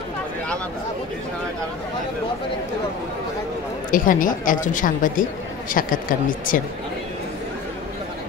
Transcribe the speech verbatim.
এখানে একজন সাংবাদিক সাক্ষাৎকার নিচ্ছেন।